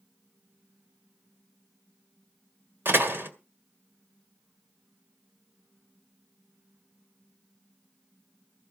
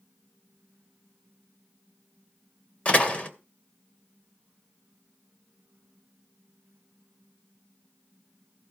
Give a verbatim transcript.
(no speech)